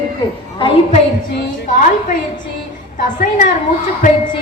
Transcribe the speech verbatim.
இருக்கு. கை பயிற்சி, கால் பயிற்சி, தசைநார் மூச்சு பயிற்சி